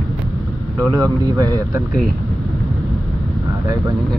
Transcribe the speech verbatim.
Đô Lương đi về Tân Kỳ. À, đây có những cái